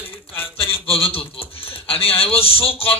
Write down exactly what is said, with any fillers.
बघत होतो आणि आय वॉज सो कॉन्फिडंट